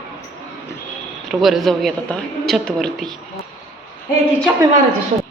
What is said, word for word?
तर वर जाऊयात आता छतवरती. हे ती छापे मारायची सोड.